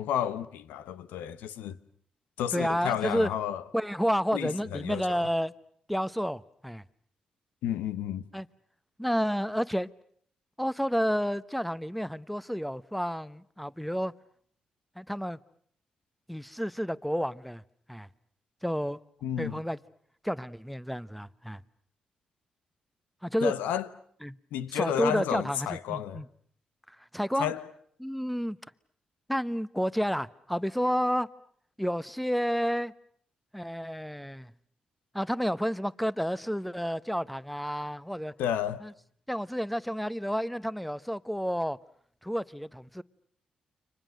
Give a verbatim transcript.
化物品嘛，对不对？就是都是很漂亮，对啊，就是绘画或者那里面的雕塑，哎，嗯嗯嗯，哎，那而且欧洲的教堂里面很多是有放啊，比如说哎他们已逝世的国王的，哎，就可以放在教堂里面这样子啊，哎，啊就是啊，你觉得的教堂采光呢？采光，嗯，看国家啦，好，比如说有些，呃，啊，他们有分什么哥德式的教堂啊，或者，对啊，像我之前在匈牙利的话，因为他们有受过土耳其的统治，